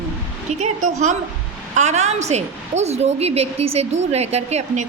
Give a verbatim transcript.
ठीक है। तो हम आराम से उस रोगी व्यक्ति से दूर रह कर के अपने